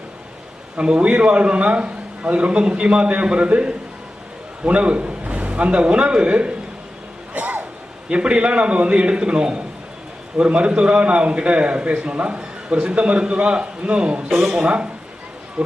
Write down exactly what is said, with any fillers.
நம்ம உயிர் வாழணும்னா அது ரொம்ப முக்கியமாக தேவைப்படுறது உணவு. அந்த உணவு எப்படிலாம் நம்ம வந்து எடுத்துக்கணும், ஒரு மருத்துவராக நான் உங்ககிட்ட பேசணும்னா, ஒரு சித்த மருத்துவராக இன்னும் சொல்ல போனால்